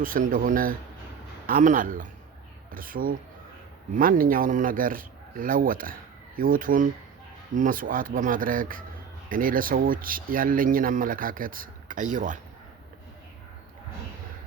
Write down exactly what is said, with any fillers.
ቅዱስ እንደሆነ አምናለሁ። እርሱ ማንኛውንም ነገር ለወጠ፣ ሕይወቱን መስዋዕት በማድረግ እኔ ለሰዎች ያለኝን አመለካከት ቀይሯል።